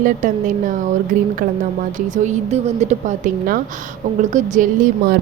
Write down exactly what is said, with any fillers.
And then ஒரு green கலந்த மாதிரி. ஸோ இது வந்துட்டு பார்த்திங்கன்னா உங்களுக்கு ஜெல்லி மார்பிள்.